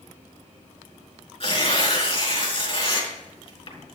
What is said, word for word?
(no speech)